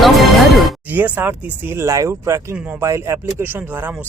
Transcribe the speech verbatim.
GSRTC live tracking mobile application દ્વારા